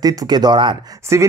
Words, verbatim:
अस्तित्व के दौरान सिविल